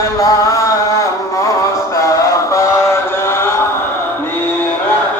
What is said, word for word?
Allah